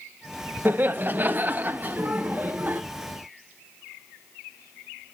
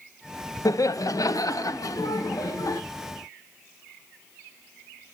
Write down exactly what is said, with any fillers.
(no speech)